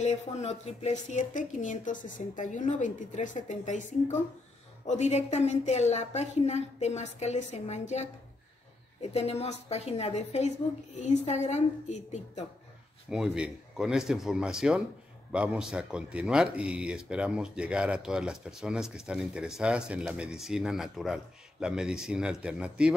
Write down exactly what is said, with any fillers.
Teléfono siete siete siete, cinco seis uno, dos tres siete cinco o directamente a la página Temazcali Semanyac. Eh, tenemos página de Facebook, Instagram y TikTok. Muy bien, con esta información vamos a continuar y esperamos llegar a todas las personas que están interesadas en la medicina natural, la medicina alternativa.